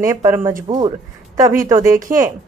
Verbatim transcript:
पर मजबूर। तभी तो देखिए